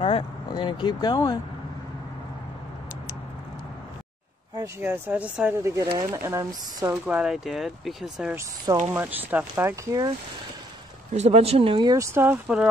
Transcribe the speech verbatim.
Alright, we're gonna keep going. Alright, you guys, so I decided to get in, and I'm so glad I did, because there's so much stuff back here. There's a bunch of New Year stuff, but it